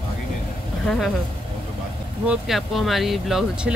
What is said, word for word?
hope कि आपको हमारी ब्लॉग्स अच्छे